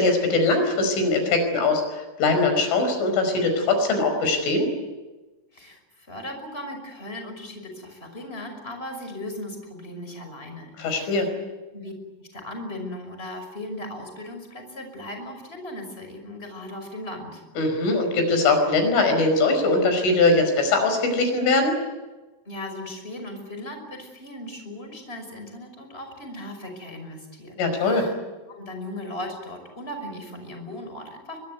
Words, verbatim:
Jetzt mit den langfristigen Effekten aus? Bleiben dann Chancenunterschiede trotzdem auch bestehen? Förderprogramme können Unterschiede zwar verringern, aber sie lösen das Problem nicht alleine. Verstehe. Wie echte Anbindung oder fehlende Ausbildungsplätze bleiben oft Hindernisse, eben gerade auf dem Land. Mhm. Und gibt es auch Länder, in denen solche Unterschiede jetzt besser ausgeglichen werden? Ja, also in Schweden und Finnland wird vielen Schulen schnelles Internet und auch den Nahverkehr investiert. Ja, toll. Haben dann junge Leute dort unabhängig von ihrem Wohnort einfach